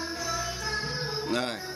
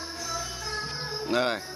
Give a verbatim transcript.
Đây.